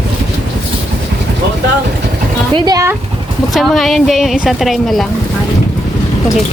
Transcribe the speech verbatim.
Pwede ah. Buksan mo nga yan dyan yung isa. Try mo lang. Okay.